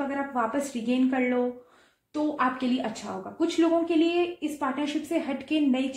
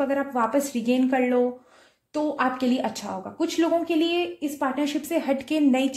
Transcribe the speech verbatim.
अगर आप वापस रिगेन कर लो तो आपके लिए अच्छा होगा। कुछ लोगों के लिए इस पार्टनरशिप से हटके नई